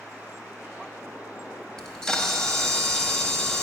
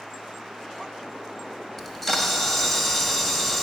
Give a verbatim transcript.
(no speech)